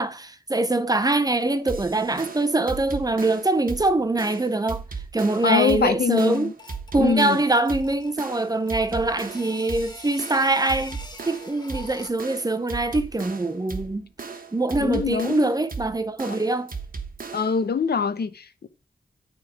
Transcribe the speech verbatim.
Dậy sớm cả hai ngày liên tục ở Đà Nẵng tôi sợ tôi không làm được, chắc mình chốt một ngày thôi được không? Kiểu một ngày ừ, dậy sớm cùng ừ. nhau đi đón bình minh, xong rồi còn ngày còn lại thì freestyle, ai thích đi dậy sớm thì sớm, còn ai thích kiểu ngủ muộn hơn một tiếng cũng được ấy, bà thấy có hợp lý không? Ừ đúng rồi, thì